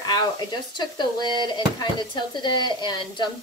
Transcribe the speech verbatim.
out. I just took the lid and kind of tilted it and dumped